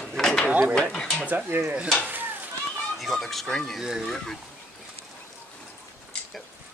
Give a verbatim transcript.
Oh, wet. What's that? Yeah, yeah. You got the screen, yeah? Yeah, yeah. Good.